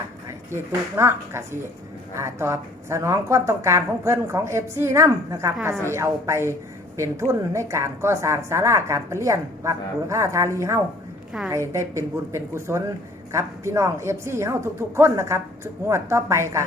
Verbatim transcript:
เจตุกเนาะกสิตอบสนองความต้องการของเพิ่นของ เอฟ ซี นำนะครับกสิเอาไปเป็นทุนในการก่อสร้างศาลาการประเรียนวัดบุรพาธารีเฮาให้ได้เป็นบุญเป็นกุศลครับพี่น้อง เอฟ ซี เฮาทุกๆคนนะครับงวดต่อไปก็